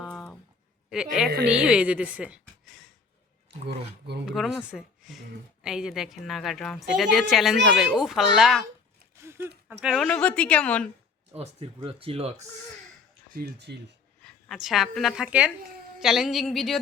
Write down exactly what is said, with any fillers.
এখনই হয়ে যেতেছে গরম গরম গরম আছে এই যে দেখেন নাগা ড্রামস এটা দিয়ে চ্যালেঞ্জ হবে ও আল্লাহ আপনার অনুভূতি কেমন অস্থির পুরো চিলক্স চিল চিল আচ্ছা আপনারা থাকেন চ্যালেঞ্জিং ভিডিও